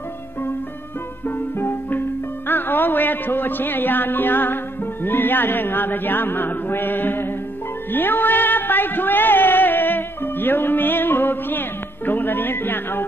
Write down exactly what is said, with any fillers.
အောဝဲထိုးချင်းအရာများမြင်ရတဲ့ငါတရားမှာကွယ်ရင်ဝဲပိုက်ထွေးယုံမင်းကိုဖြင့်ဂုံသတင်းပြန်အောင်